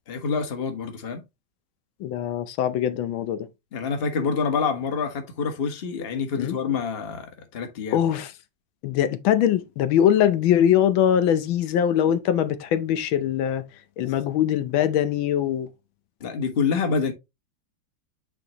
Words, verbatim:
فهي كلها اصابات برضو، فاهم. ده صعب جدا الموضوع ده. يعني انا فاكر برضو انا بلعب مره خدت كوره في وشي، عيني فضلت مم. ورمه ثلاث ايام. اوف. ده البادل ده بيقول لك دي رياضة لذيذة، ولو انت ما بتحبش ال- المجهود البدني و... لا دي كلها بدني.